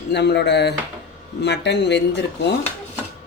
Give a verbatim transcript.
நம்மளோட மட்டன் வெந்திருக்கும்.